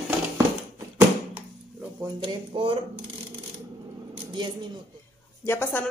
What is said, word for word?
Lo pondré por diez minutos. Ya pasaron